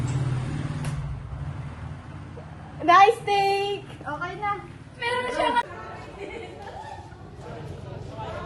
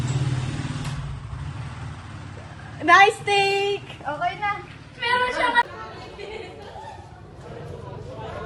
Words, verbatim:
Nice take! Okay na. Meron siya.